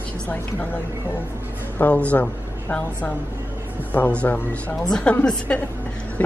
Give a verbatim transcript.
which is like a local balsam. Balsam. Balsams. Balsams.